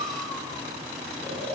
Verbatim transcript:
(no speech)